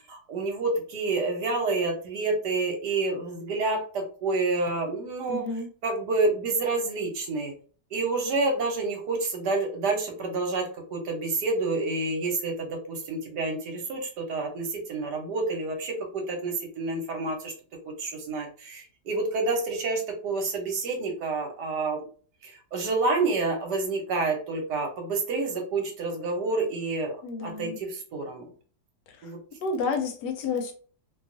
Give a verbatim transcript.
У него такие вялые ответы и взгляд такой, э, ну, Мгм. как бы безразличный. И уже даже не хочется даль дальше продолжать какую-то беседу. И если это, допустим, тебя интересует что-то относительно работы или вообще какой-то относительно информации, что ты хочешь узнать. И вот когда встречаешь такого собеседника, а, желание возникает только побыстрее закончить разговор и Да. отойти в сторону. Вот. Ну да, действительно,